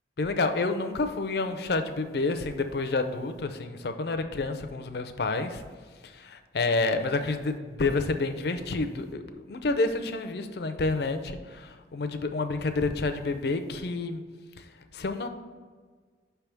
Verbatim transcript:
Bem legal. Eu nunca fui a um chá de bebê, assim, depois de adulto, assim, só quando eu era criança com os meus pais. É, mas eu acredito que deva ser bem divertido. Um dia desse eu tinha visto na internet uma, de- uma brincadeira de chá de bebê que, se eu não